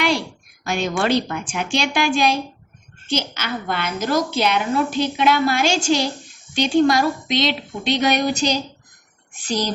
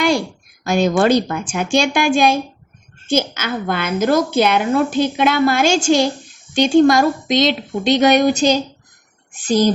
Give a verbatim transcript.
અને વળી પાછા કહેતા જાય કે આ વાંદરો ક્યારનો ઠેકડા મારે છે, તેથી મારું પેટ ફૂટી ગયું છે. સિંહ